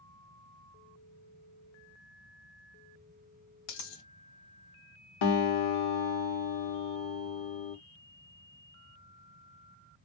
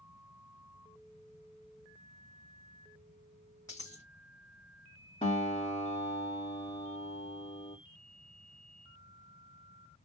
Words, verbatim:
(no speech)